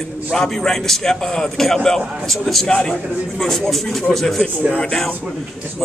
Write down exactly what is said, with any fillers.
Robbie rang the, uh, the cowbell, and so did Scotty. We made four free throws, I think, when we were down.